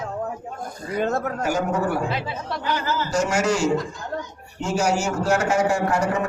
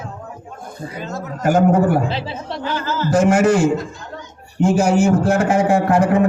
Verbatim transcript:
ಎಲ್ಲ ಮುಗಿದ್ರಲ್ಲ ದಯಮಾಡಿ ಈಗ ಈ ಉದ್ಘಾಟನಾ ಕಾರ್ಯಕ್ರಮ